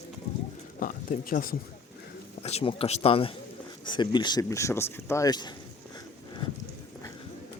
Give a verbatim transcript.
А тим часом бачимо, каштани все більше і більше розквітають.